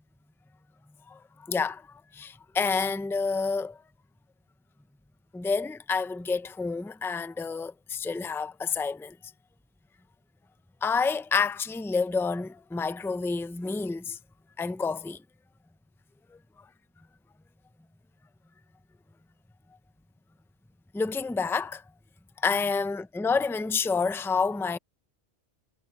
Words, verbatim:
Yeah. And uh, then I would get home and uh, still have assignments. I actually lived on microwave meals and coffee. Looking back, I am not even sure how my